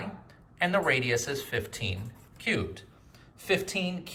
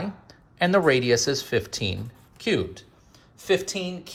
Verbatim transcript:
and the radius is fifteen cubed. fifteen